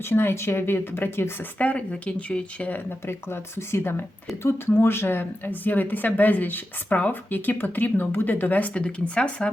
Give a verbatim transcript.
починаючи від братів-сестер і закінчуючи, наприклад, сусідами. Тут може з'явитися безліч справ, які потрібно буде довести до кінця саме